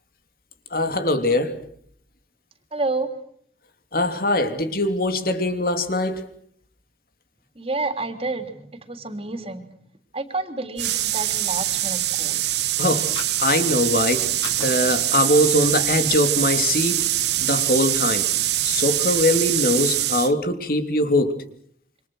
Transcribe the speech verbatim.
Uh, hello there. Hello. Uh, hi, did you watch the game last night? Yeah, I did. It was amazing. I can't believe that last minute goal. Oh, I know, right? Uh, I was on the edge of my seat the whole time. Soccer really knows how to keep you hooked.